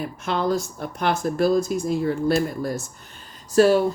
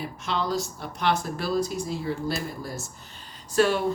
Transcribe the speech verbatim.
and polish, uh, possibilities, and you're limitless. So